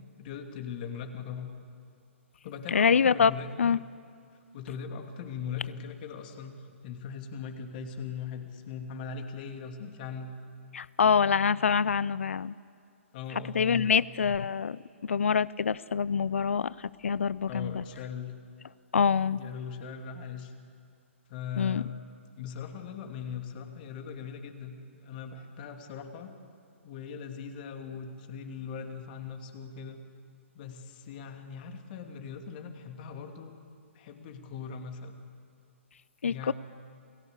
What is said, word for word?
رياضة الملاكمة طبعا، بتبقى تابع غريبة. أكتر طب للملاكم، اه كنت بتابع أكتر من الملاكم كده كده أصلا. يعني في واحد اسمه مايكل تايسون، واحد اسمه محمد علي كلاي لو سمعتي عنه. اه لا انا سمعت عنه فعلا. اه حتى اه تقريبا فهو مات آه، بمرض كده بسبب مباراة أخد فيها ضربة اه جامدة. اتشل، اه. جاله شلل رعاش. ف مم. بصراحة لا لا يعني بصراحة هي رياضة جميلة جدا، أنا بحبها بصراحة. وهي لذيذة وتخلي الولد يدافع عن نفسه وكده. بس يعني عارفة من الرياضات اللي أنا بحبها برضو، بحب الكورة مثلا. الكورة يعني